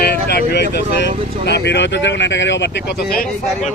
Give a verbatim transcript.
না ভিড় হইতেছে না ভিড় হইতেছে একটা গাড়ি ওভারটেক করতেছে